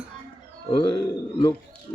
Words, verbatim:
ওই লোক